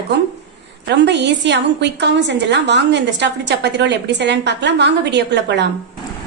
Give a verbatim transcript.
இருக்கும். ரொம்ப ஈஸியாவும் குயிக்காவும் செஞ்சிடலாம். வாங்க இந்த ஸ்டஃப்டு சப்பாத்தி ரோல் எப்படி செய்யலாம்னு பார்க்கலாம். வாங்க வீடியோக்குள்ள போலாம்.